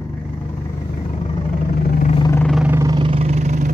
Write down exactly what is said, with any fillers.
(no speech)